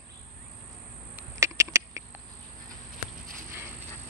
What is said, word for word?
(no speech)